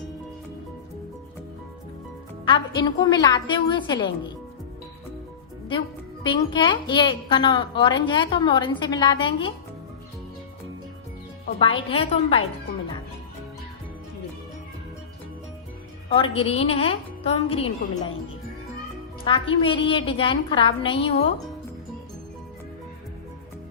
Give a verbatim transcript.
अब इनको मिलाते हुए सिलेंगे। जो पिंक है ये कन ऑरेंज है तो हम ऑरेंज से मिला देंगे, और व्हाइट है तो हम व्हाइट को मिला देंगे, और ग्रीन है तो हम ग्रीन को मिलाएंगे, ताकि मेरी ये डिजाइन खराब नहीं हो।